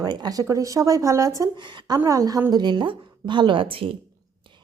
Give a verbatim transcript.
সবাই আশা করি সবাই ভালো আছেন। আমরা আলহামদুলিল্লাহ ভালো আছি।